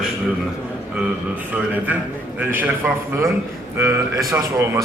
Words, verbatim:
söyledi. Şeffaflığın esas olması